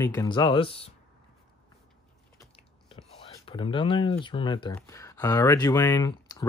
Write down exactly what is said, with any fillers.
Gonzalez. Don't know why I put him down there. There's room right there. Uh, Reggie Wayne.